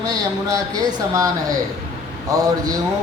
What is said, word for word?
में यमुना के समान है और ज्यों